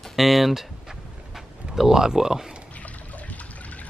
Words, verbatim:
and the live well.